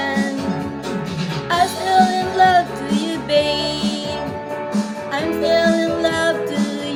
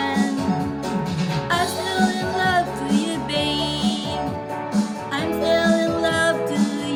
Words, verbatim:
I feel in love to you, babe. I'm feeling